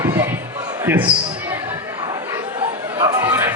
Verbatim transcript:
Yes.